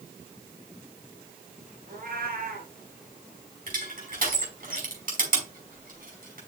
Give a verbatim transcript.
(no speech)